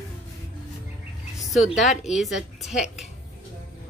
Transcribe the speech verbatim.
So that is a tick.